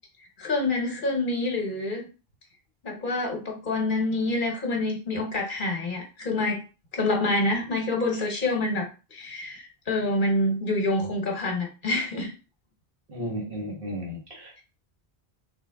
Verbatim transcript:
เครื่องนั้นเครื่องนี้ หรือแบบว่าอุปกรณ์นั้นนี้ แล้วคือมันมี มีโอกาสหายอะ คือมาย สำหรับมายนะ มายคิดว่าบน Social มันแบบ เออ มันอยู่ยงคงกระพันอะ อืม ๆ ๆ